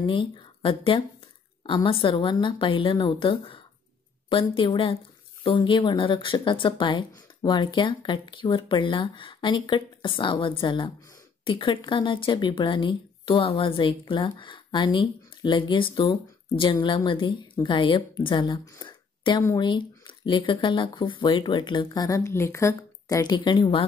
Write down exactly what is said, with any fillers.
आणि अद्याप आम्हा सर्वांना पाहिलं नव्हतं, पण तेवढ्यात टोंगे वनरक्षकाचा पाय वाळक्या काटकीवर पडला आणि कट असा आवाज झाला. तिखट कानाच्या बिबळाने तो आवाज ऐकला आणि लगेच तो जंगलामध्ये गायब झाला. त्यामुळे लेखकाला खूप वाईट वाटलं, कारण लेखक त्या ठिकाणी वाघ